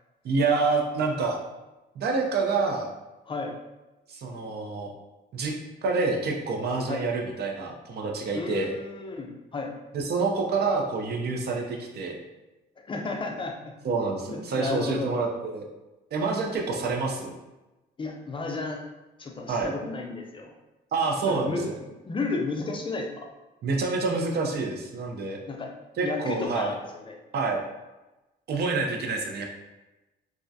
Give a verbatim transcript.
いやー、なんか、誰かが、はい。その、実家で結構麻雀やるみたいな友達がういて、ーん。はい。で、その子からこう輸入されてきて、そうなんですよ。最なるほど。初教えてもらって。え、麻雀結構されます？いや、麻雀、ちょっとしはい。たことないんですよ。ああ、なんかむず、そうなんですね。ルール難しくないですか？めちゃめちゃ難しいです。なんで、なんか、結構、役とかあはい。るんですよね。はい。覚えないといけないですよね。